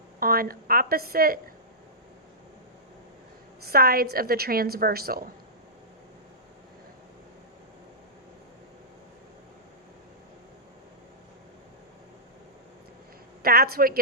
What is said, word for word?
on opposite sides of the transversal. That's what gives